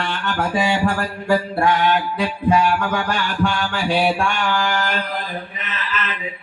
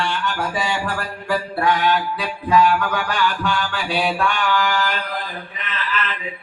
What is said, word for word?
अपते भवन्वन्द्राग्निभ्यामवबाधामहेता